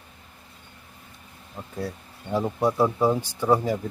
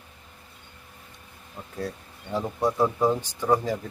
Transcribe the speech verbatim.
Oke, jangan lupa tonton seterusnya video